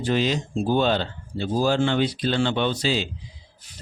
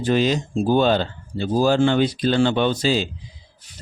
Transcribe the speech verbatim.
જોઈએ ગુવાર, જે ગુવારના વીસ કિલોના ભાવ છે